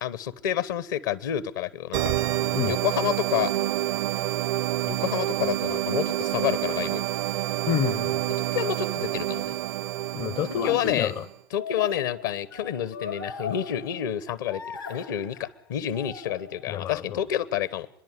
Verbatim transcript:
あの測定場所のせいかじゅうとかだけど、なんか横浜とか、横浜とかだとなんかもうちょっと下がるからだいぶ。うん。東京もちょっと出てるかもね。東京はね、東京はね、なんかね、去年の時点でね、にじゅう、にじゅうさんとか出てる。にじゅうにか。にじゅうににちとか出てるから、まあ確かに東京だったらあれかも。